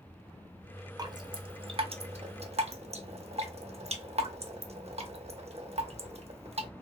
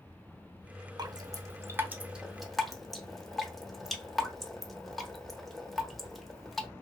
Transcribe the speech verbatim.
(no speech)